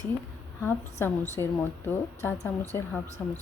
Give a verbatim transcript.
half চামচের মতো চা চামচের হাফ চামচ